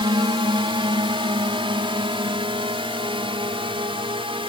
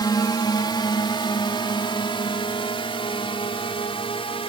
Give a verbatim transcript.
(no speech)